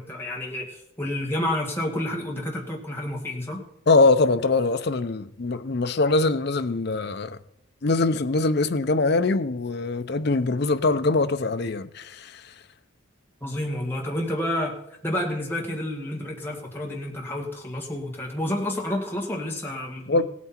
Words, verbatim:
يعني والجامعه نفسها وكل حاجه والدكاتره بتوع كل حاجه موافقين صح؟ اه اه طبعا طبعا اصلا الم- المشروع نازل نازل آه، نزل نزل باسم الجامعه يعني، و- وتقدم البروبوزال بتاعه للجامعه وتوافق عليه يعني. عظيم والله. طب انت بقى ده بقى بالنسبه لك كده اللي انت مركز على الفتره دي ان انت تحاول تخلصه وت- طب وصلت اصلا قررت تخلصه ولا لسه؟